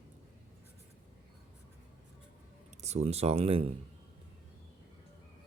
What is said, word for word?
ศูนย์ สอง หนึ่ง